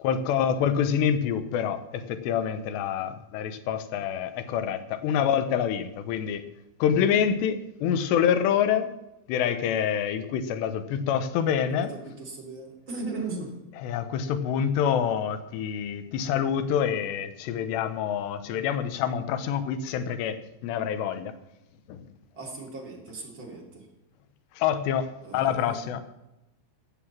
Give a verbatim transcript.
Qualco- qualcosina in più, però effettivamente la, la risposta è, è corretta. Una volta l'ha vinto, quindi complimenti, un solo errore. Direi che il quiz è andato piuttosto È andato bene. piuttosto bene. E a questo punto ti, ti saluto e ci vediamo, ci vediamo, diciamo, a un prossimo quiz, sempre che ne avrai voglia. Assolutamente, assolutamente. Ottimo, alla prossima.